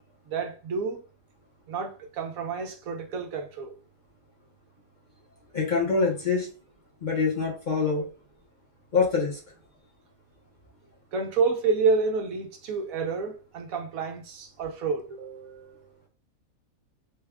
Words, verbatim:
that do not compromise critical control. A control exists but is not followed. What's the risk? Control failure you know, leads to error, uncompliance, or fraud.